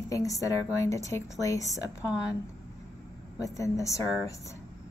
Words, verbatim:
things that are going to take place upon within this earth.